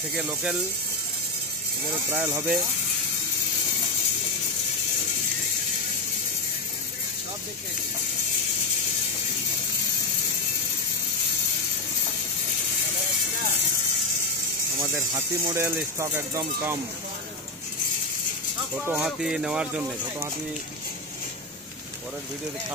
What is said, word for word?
থেকে local trial হবে। সব দেখে আমাদের হাতি মডেল স্টক একদম কম। ছোট হাতি নেওয়ার জন্য ছোট হাতি পরের ভিডিও